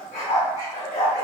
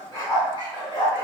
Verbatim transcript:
(no speech)